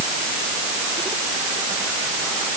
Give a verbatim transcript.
(no speech)